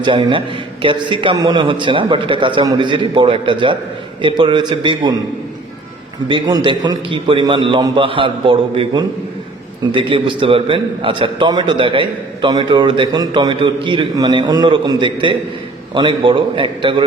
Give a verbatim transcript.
জানি না, ক্যাপসিকাম মনে হচ্ছে না, বাট এটা কাঁচামরিচেরই বড় একটা জাত। এরপরে রয়েছে বেগুন। বেগুন দেখুন কি পরিমাণ লম্বা আর বড় বেগুন, দেখলে বুঝতে পারবেন। আচ্ছা টমেটো দেখাই, টমেটোর দেখুন টমেটোর কি মানে অন্যরকম দেখতে, অনেক বড় একটা করে